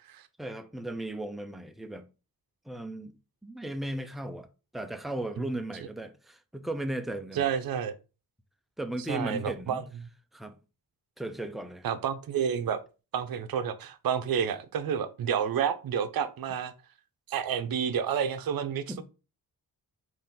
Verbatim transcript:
ใช่ครับมันจะมีวงใหม่ๆที่แบบเออไม่ไม่ไม่เข้าอ่ะแต่อาจจะเข้าแบบรุ่นใหม่ๆก็ได้แล้วก็ไม่แน่ใจเหมือนกันใช่ใช่แต่บางทีใช่มันเห็นแบบบางครับเชิญเชิญก่อนเลยครับครับบางเพลงแบบบางเพลงขอโทษครับบางเพลงอ่ะก็คือแบบเดี๋ยวแรปเดี๋ยวกลับมา อาร์ แอนด์ บี เดี๋ยวอะไรเงี้ยคือมันมิกซ์